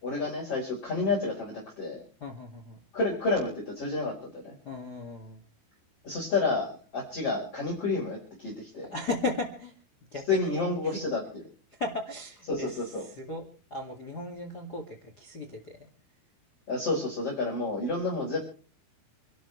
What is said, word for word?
俺がね最初カニのやつが食べたくて、うんうんうん、クラ、クラムって言ったら通じなかったんだね、うんうんうん、そしたらあっちがカニクリームって聞いてきて普通に日本語をしてたっていうそうそうそうそうすごあもう日本人観光客が来すぎててあそうそうそうだからもういろんなもん全部